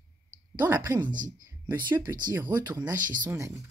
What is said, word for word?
Dans l'après-midi, Monsieur Petit retourna chez son ami.